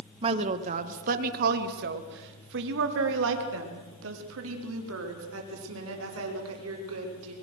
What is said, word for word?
My little doves, let me call you so, for you are very like them, those pretty blue birds at this minute as I look at your good, deep